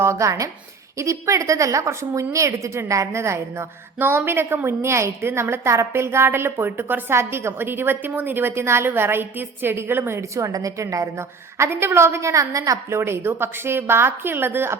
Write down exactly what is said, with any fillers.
വ്ലോഗാണ്. ഇതിപ്പോൾ എടുത്തതല്ല, കുറച്ച് മുന്നേ എടുത്തിട്ടുണ്ടായിരുന്നതായിരുന്നു. നോമ്പിനൊക്കെ മുന്നേ ആയിട്ട് നമ്മൾ തറപ്പേൽ ഗാർഡനിൽ പോയിട്ട് കുറച്ചധികം ഒരു ഇരുപത്തിമൂന്ന് ഇരുപത്തിനാല് വെറൈറ്റീസ് ചെടികൾ മേടിച്ചു കൊണ്ടുവന്നിട്ടുണ്ടായിരുന്നു. അതിന്റെ വ്ലോഗ് ഞാൻ അന്ന് തന്നെ അപ്ലോഡ് ചെയ്തു. പക്ഷേ ബാക്കിയുള്ളത്